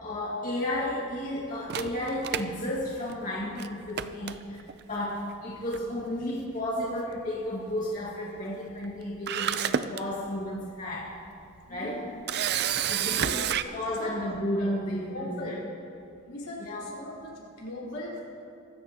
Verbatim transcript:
uh, A I is uh, A I exists from nineteen fifty, but it was only possible to take a boost after twenty twenty because of the flaws humans had, right? So because of the flaws and the boredom of the humans Global. had, We saw there yeah. so much global